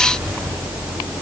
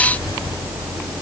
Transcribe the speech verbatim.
(no speech)